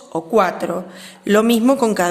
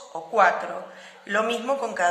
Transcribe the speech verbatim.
o cuatro. Lo mismo con cada